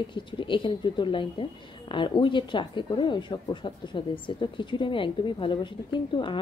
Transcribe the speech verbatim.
খিচুড়ি, এখানে জুতোর লাইনটা, আর ওই যে ট্রাকে করে ওই সব প্রসাদ প্রসাদ এসছে। তো খিচুড়ি আমি একদমই ভালোবাসি না, কিন্তু